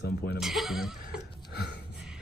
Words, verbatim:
some point, I'm assuming.